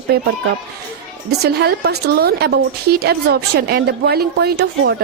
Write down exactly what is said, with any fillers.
paper cup. This will help us to learn about heat absorption and the boiling point of water.